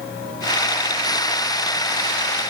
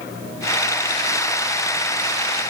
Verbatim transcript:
(no speech)